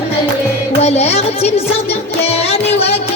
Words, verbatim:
ولا غتي مصدق كاني